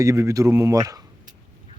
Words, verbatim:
gibi bir durumum var.